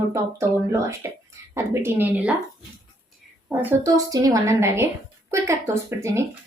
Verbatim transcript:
Top ತೊಗೊಂಡ್ಲು ಅಷ್ಟೇ. ಅದು ಬಿಟ್ಟು ಇನ್ನೇನಿಲ್ಲ. ಸೊ ತೋರಿಸ್ತೀನಿ ಒಂದೊಂದಾಗಿ, ಕ್ವಿಕ್ಕಾಗಿ ತೋರಿಸ್ಬಿಡ್ತೀನಿ.